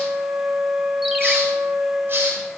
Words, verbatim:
(no speech)